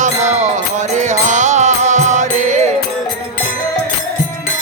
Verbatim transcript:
Hare Hare